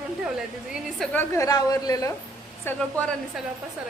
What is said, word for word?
ठेवलंय तिचं. हिने सगळं घर आवरलेलं, सगळं पोरांनी सगळं पसारा